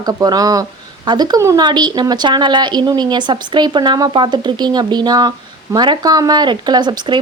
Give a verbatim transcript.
பார்க்க போகிறோம். அதுக்கு முன்னாடி நம்ம சேனலை இன்னும் நீங்கள் சப்ஸ்கிரைப் பண்ணாமல் பார்த்துட்ருக்கீங்க அப்படின்னா மறக்காமல் ரெட் கலர் சப்ஸ்கிரைப்